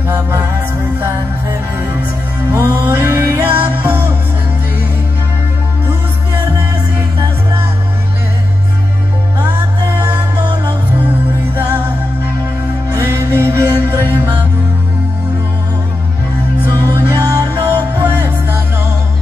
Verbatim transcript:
jamás fui tan feliz. Moría por sentir tus piernecitas frágiles pateando la oscuridad de mi vientre maduro.